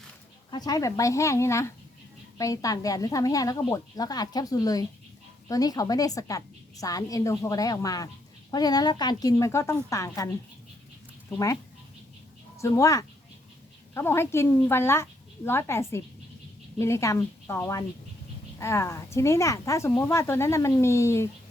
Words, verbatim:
ถ้าใช้แบบใบแห้งนี่นะไปตากแดดหรือทำให้แห้งแล้วก็บดแล้วก็อัดแคปซูลเลยตัวนี้เขาไม่ได้สกัดสารเอนโดโฟคาไดออกมาเพราะฉะนั้นแล้วการกินมันก็ต้องต่างกันถูกไหมสมมติว่าเขาบอกให้กินวันละร้อยแปดสิบมิลลิกรัมต่อวันอ่าทีนี้เนี่ยถ้าสมมติว่าตัวนั้นนะมันมี